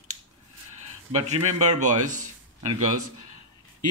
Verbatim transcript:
But remember, boys and girls,